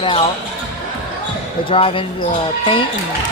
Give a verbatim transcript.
out. They drive into uh, paint and